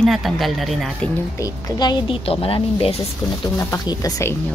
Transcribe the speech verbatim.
Natanggal na rin natin yung tape. Kagaya dito, maraming beses ko na itong napakita sa inyo.